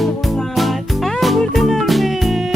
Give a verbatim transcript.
Bunlar. Aa buradalarmış.